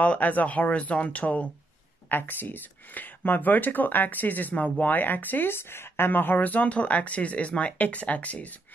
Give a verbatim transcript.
as a horizontal axis. My vertical axis is my y-axis and my horizontal axis is my x-axis.